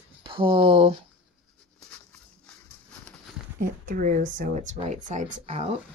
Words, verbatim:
pull it through so it's right sides out.